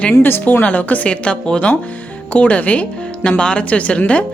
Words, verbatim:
ரெண்டு ஸ்பூன் அளவுக்கு சேர்த்தா போதும். கூடவே நம்ம அரைச்சி வச்சுருந்த